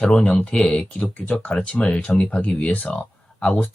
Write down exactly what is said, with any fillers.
새로운 형태의 기독교적 가르침을 정립하기 위해서 아구스티노스는